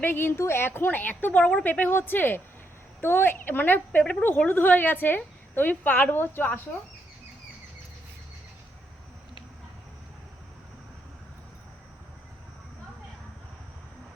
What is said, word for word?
কিন্তু এখন এত বড় বড় পেঁপে হচ্ছে, তো মানে পেঁপেটা পুরো হলুদ হয়ে গেছে। তো আমি পারবো, চ আসো।